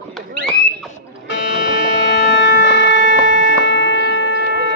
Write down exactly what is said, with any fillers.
(no speech)